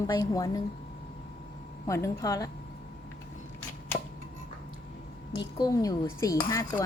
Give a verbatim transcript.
ไปหัวหนึ่งหัวหนึ่งพอละมีกุ้งอยู่สี่ห้าตัว